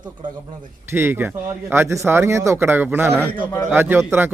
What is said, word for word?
ਟੋਕੜਾ ਗੱਬਣਾ ਦਾ ਠੀਕ ਹੈ। ਅੱਜ ਸਾਰੀਆਂ ਟੋਕੜਾ ਗੱਬਣਾ ਨਾ ਅੱਜ ਉਤਰਾ